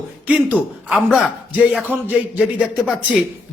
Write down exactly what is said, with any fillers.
কিন্তু আমরা যে এখন যে যেটি দেখতে পাচ্ছি